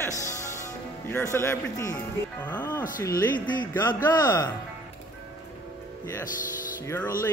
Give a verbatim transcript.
Yes! You're a celebrity. Ah, si Lady Gaga. Yes, you're a lady.